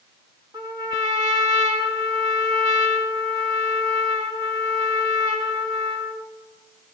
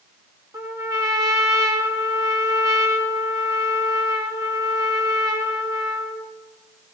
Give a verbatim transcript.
(no speech)